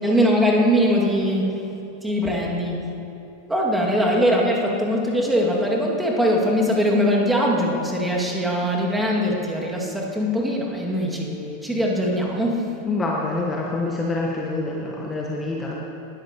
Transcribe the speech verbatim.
almeno magari un minimo ti, ti riprendi. Va bene, dai, allora mi ha fatto molto piacere parlare con te, poi fammi sapere come va il viaggio, se riesci a riprenderti, a rilassarti un pochino e noi ci, ci riaggiorniamo. Va bene, dai, fammi sapere anche tu della, della tua vita.